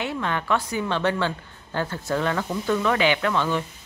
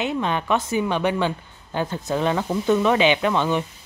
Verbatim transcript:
mà có sim mà bên mình là thực sự là nó cũng tương đối đẹp đó mọi người.